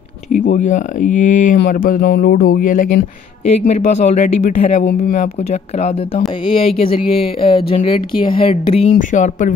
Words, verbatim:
ठीक हो गया, ये हमारे पास डाउनलोड हो गया। लेकिन एक मेरे पास ऑलरेडी भी ठहरा है, वो भी मैं आपको चेक करा देता हूँ। एआई के ज़रिए जनरेट किया है ड्रीम शार्पर